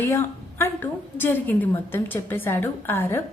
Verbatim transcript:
అంటూ జరిగింది మొత్తం చెప్పేశాడు ఆరవ్.